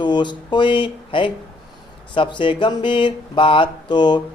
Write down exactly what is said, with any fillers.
महसूस हुई है। सबसे गंभीर बात तो